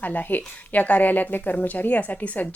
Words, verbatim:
आला आहे। या कार्यालयातले कर्मचारी यासाठी सज्ज